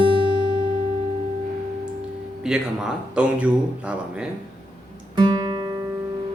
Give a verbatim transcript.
ပြီးတဲ့အခါမှာသုံးကျူလာပါမယ်